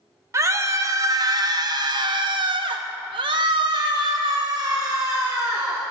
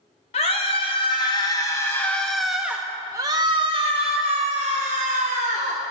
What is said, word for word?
(no speech)